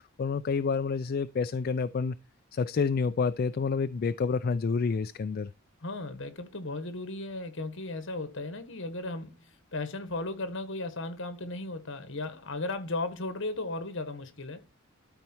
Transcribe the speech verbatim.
और मतलब कई बार मतलब जैसे पैशन के अंदर अपन सक्सेस नहीं हो पाते, तो मतलब एक बैकअप रखना ज़रूरी है इसके अंदर। हाँ, बैकअप तो बहुत ज़रूरी है क्योंकि ऐसा होता है ना कि अगर हम पैशन फ़ॉलो करना कोई आसान काम तो नहीं होता या अगर आप जॉब छोड़ रहे हो तो और भी ज़्यादा मुश्किल है।